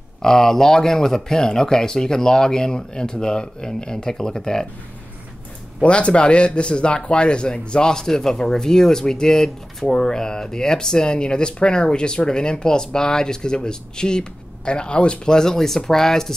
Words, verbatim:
Uh, log in with a pin. Okay, so you can log in into the and, and take a look at that. Well, that's about it. This is not quite as exhaustive of a review as we did for uh, the Epson. You know, this printer was just sort of an impulse buy just because it was cheap. And I was pleasantly surprised to